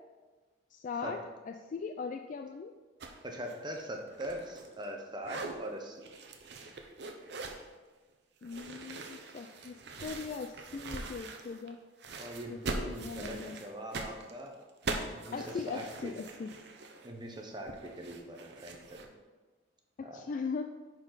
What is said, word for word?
साठ अस्सी और एक क्या बोलूं? पचहत्तर सत्तर साठ और अस्सी। पचहत्तर या अस्सी में से एक होगा। जवाब आपका अस्सी अस्सी अस्सी उन्नीस सौ साठ के करीब बना था। अच्छा